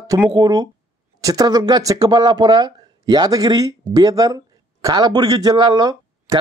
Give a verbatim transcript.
ತುಮಕೂರು, చిత్రదుర్గ, చిక్కబళ్ళాపుర, యాదగిరి, బీదర్, కలబుర్గి జిల్లాల్లో